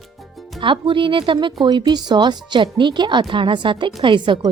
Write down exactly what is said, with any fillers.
આ પૂરીને તમે કોઈ બી સોસ, ચટણી કે અથાણા સાથે ખાઈ શકો છો।